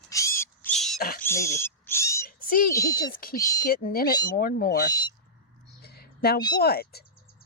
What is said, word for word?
Uh, maybe. See, he just keeps getting in it more and more. Now what?